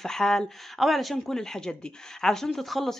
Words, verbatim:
فحال او علشان كل الحاجات دي، علشان تتخلص